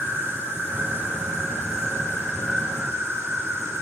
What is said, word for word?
(no speech)